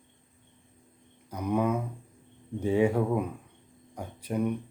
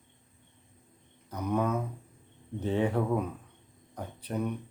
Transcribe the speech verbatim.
അമ്മ ദേഹവും അച്ഛൻ